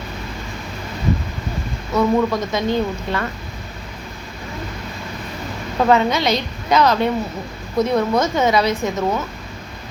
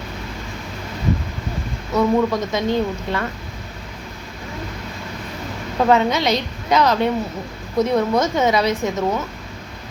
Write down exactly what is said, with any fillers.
ஒரு மூணு பங்கு தண்ணியை ஊற்றிக்கலாம். இப்போ பாருங்கள் லைட்டாக அப்படியே கொதி வரும்போது ரவையை சேர்த்துருவோம்.